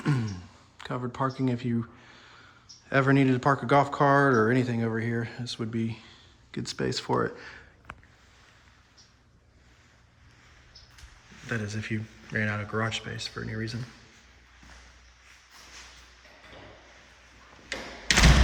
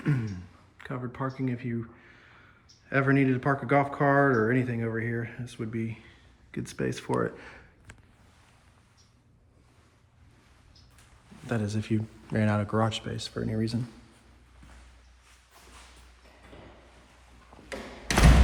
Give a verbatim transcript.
Covered parking if you ever needed to park a golf cart or anything over here. This would be good space for it. That is if you ran out of garage space for any reason.